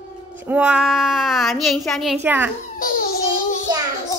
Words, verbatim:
哇，念一下，念一下。